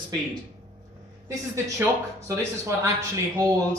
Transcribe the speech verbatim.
speed. This is the chuck, so this is what actually holds